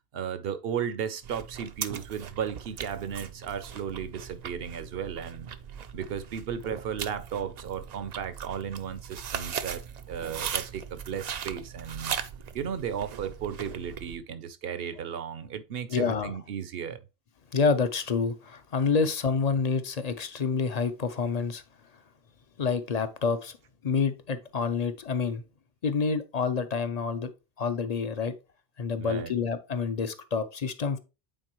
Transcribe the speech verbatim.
Uh, the old desktop C P Us with bulky cabinets are slowly disappearing as well, and because people prefer laptops or compact all-in-one systems that uh, that take up less space, and you know they offer portability. You can just carry it along. It makes Yeah, everything easier. yeah, that's true. Unless someone needs extremely high performance like laptops meet at all needs. I mean, it need all the time, all the all the day, right? And a bulky Right. lap, I mean, desktop system